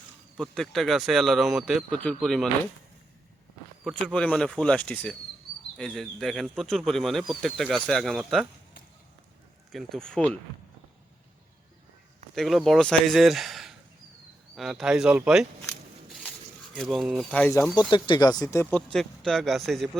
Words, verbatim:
প্রত্যেকটা গাছে আল্লাহর রহমতে প্রচুর পরিমাণে প্রচুর পরিমাণে ফুল আসতেছে। এই যে দেখেন প্রচুর পরিমাণে প্রত্যেকটা গাছে আগামাতা কিন্তু ফুল। এগুলো বড় সাইজের থাই জলপাই এবং থাই জাম প্রত্যেকটি গাছিতে প্রত্যেকটা গাছে যে